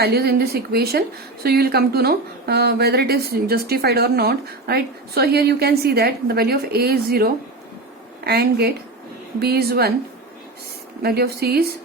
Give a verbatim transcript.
values in this equation, so you will come to know uh, whether it is justified or not, right? So here you can see that the value of A is zero, and get B is one, value of C is